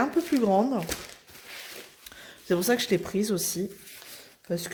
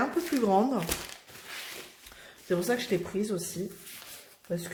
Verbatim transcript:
un peu plus grande. C'est pour ça que je l'ai prise aussi. Parce